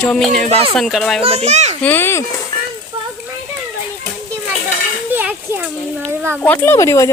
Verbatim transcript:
જમીને વાસણ કરવા આવ્યો બધી હમ કેટલો બધી